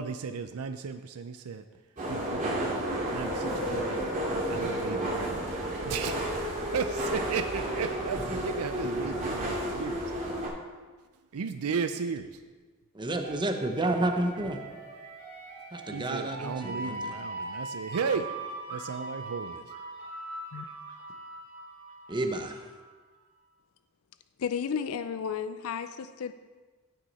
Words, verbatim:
He said it was ninety-seven percent. He said, ninety-six He was dead serious. Is that is that the guy hopping the car? That's the he guy said, that I don't believe in around. And I said, hey, that sounds like holiness. Hey, bye. Good evening, everyone. Hi, Sister